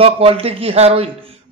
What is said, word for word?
quality की heroin